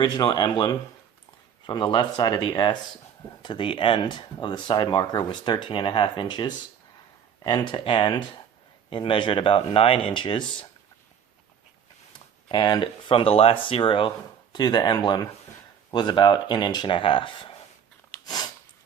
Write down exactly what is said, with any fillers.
original emblem from the left side of the S to the end of the side marker was thirteen and a half inches. End to end, it measured about nine inches. And from the last zero to the emblem was about an inch and a half.